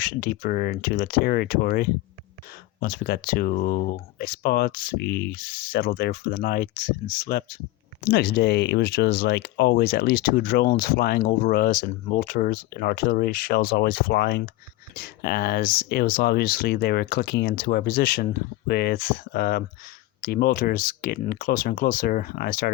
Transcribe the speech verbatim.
deeper into the territory. Once we got to a spot, we settled there for the night and slept. The next day, it was just like always at least two drones flying over us and mortars and artillery shells always flying, as it was obviously they were clicking into our position with um, the mortars getting closer and closer. I started